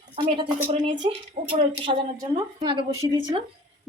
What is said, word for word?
আমি এটা থেতো করে নিয়েছি উপরে একটু সাজানোর জন্য আগে বসিয়ে দিয়েছিলাম